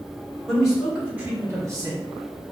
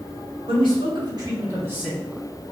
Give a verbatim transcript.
When we spoke of the treatment of the sick,